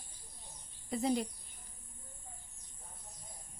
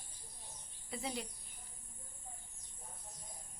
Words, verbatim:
isn't it?